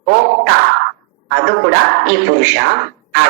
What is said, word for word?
ಹೋಗ್ತಾ ಅದು ಕೂಡ ಈ ಪುರುಷ.